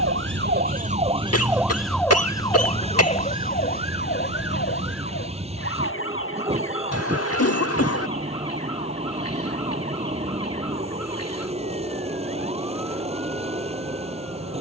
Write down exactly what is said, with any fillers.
(no speech)